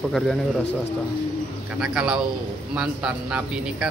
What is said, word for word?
Pekerjaannya berasa. Karena kalau mantan napi ini kan